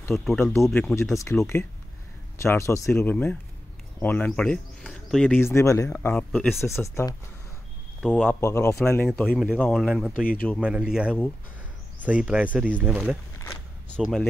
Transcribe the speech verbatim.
तो टोटल दो ब्रेक मुझे दस किलो के चार सौ अस्सी रुपये में ऑनलाइन पड़े। तो ये रीज़नेबल है, आप इससे सस्ता तो आप अगर ऑफलाइन लेंगे तो ही मिलेगा, ऑनलाइन में तो ये जो मैंने लिया है वो सही प्राइस है, रीज़नेबल है। सो मैं